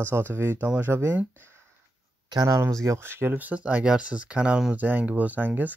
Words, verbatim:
Tasodifiy tomoshabin, kanalimizga xush kelibsiz. Agar siz kanalimizga yangi bo'lsangiz,